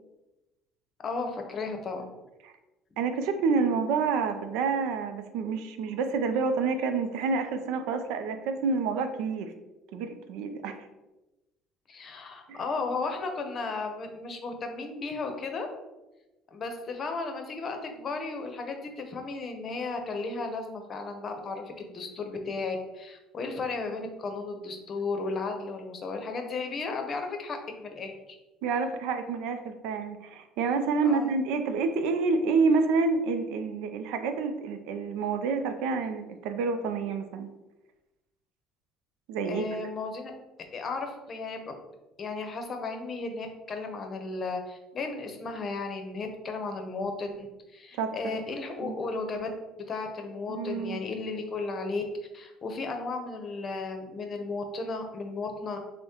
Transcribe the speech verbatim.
اه، فاكراها طبعا. انا اكتشفت ان الموضوع ده بس مش مش بس تربيه وطنيه كان امتحان اخر السنه خلاص، لا انا اكتشفت ان الموضوع كبير كبير كبير يعني. اه، هو احنا كنا ب- مش مهتمين بيها وكده. بس فاهمة لما تيجي بقى تكبري والحاجات دي تفهمي ان هي كان ليها لازمة فعلا، بقى بتعرفك الدستور بتاعك وايه الفرق ما بين القانون والدستور والعدل والمساواة. الحاجات دي بي- بيعرفك حقك من الاخر. بيعرفك حقك من الاخر فعلا. يعني مثلا اه، مثلا ايه، طب انت ايه ال- ايه مثلا ال ال الحاجات ال- ال- المواضيع اللي تعرفيها عن التربيه الوطنيه مثلا، زي ايه آه، مثلا؟ مواضيع اعرف يعني ب- يعني حسب علمي ان هي بتتكلم عن ال جاي من اسمها، يعني ان هي بتتكلم عن المواطن. شاطره. آه، ايه الحقوق والواجبات بتاعة المواطن، يعني امم. ايه اللي ليك واللي عليك. وفي انواع من ال من المواطنة من المواطنة.